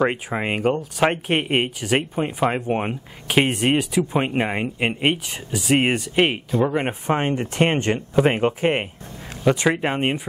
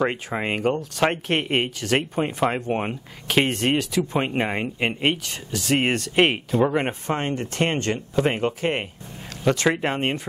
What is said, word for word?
right triangle. Side K H is eight point five one, K Z is two point nine, and H Z is eight. And we're going to find the tangent of angle K. Let's write down the information.